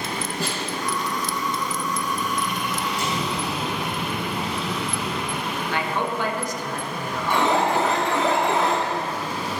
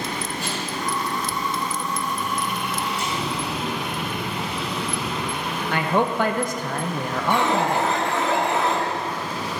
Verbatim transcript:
I hope by this time we are all ready.